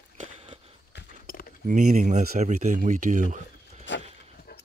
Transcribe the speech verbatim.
meaningless, everything we do.